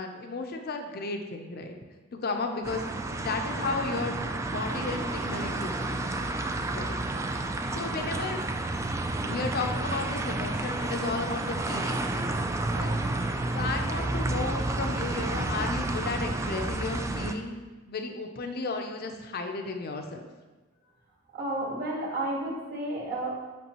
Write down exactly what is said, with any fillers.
And emotions are great thing, right? To come up because that is how your body is signaling to you. So whenever we are talking about the semester, it is all about the feeling. So I want to know from you, you know, are you good at expressing your feeling very openly or you just hide it in yourself? Uh, well, I would say uh,